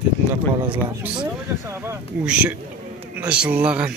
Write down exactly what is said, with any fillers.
Тетімді қоразларымыз. Уже нашылаған.